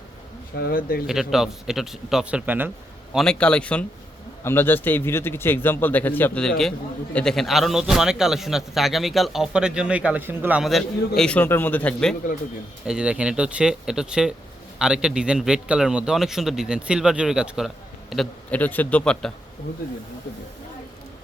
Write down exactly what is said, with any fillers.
এটা টপস, এটা টপসের প্যানেল, অনেক কালেকশন। আমরা জাস্ট এই ভিডিওতে কিছু এক্সাম্পল দেখাচ্ছি আপনাদেরকে। এই দেখেন আরও নতুন অনেক কালেকশন আসছে, আগামীকাল অফারের জন্য এই কালেকশনগুলো আমাদের এই শোরুমটার মধ্যে থাকবে। এই যে দেখেন এটা হচ্ছে এটা হচ্ছে আরেকটা ডিজাইন রেড কালারের মধ্যে, অনেক সুন্দর ডিজাইন, সিলভার জরি কাজ করা। এটা এটা হচ্ছে দোপাট্টা।